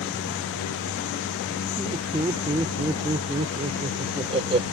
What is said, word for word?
(no speech)